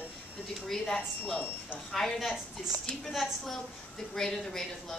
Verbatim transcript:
the degree of that slope. The higher that, the steeper that slope, the greater the rate of low